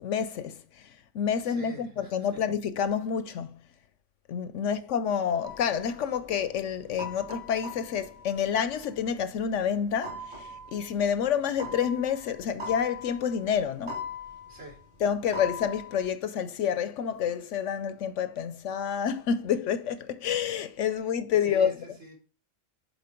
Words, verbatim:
meses, meses, meses, Sí, porque no planificamos mucho. No es como, claro, no es como que el- en otros países es, en el año se tiene que hacer una venta y si me demoro más de tres meses, o sea, ya el tiempo es dinero, ¿no? sí. Tengo que realizar mis proyectos al cierre. Es como que se dan el tiempo de pensar, de ver. Es muy Sí, tedioso. sí, sí.